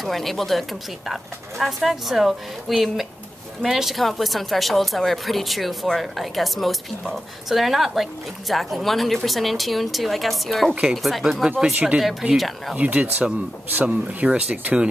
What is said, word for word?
we weren't able to complete that aspect. So we m managed to come up with some thresholds that were pretty true for, I guess, most people. So they're not like exactly one hundred percent in tune to, I guess, your okay, excitement but, but, levels, but, but you but did, they're pretty you, general. You did some, some heuristic tuning.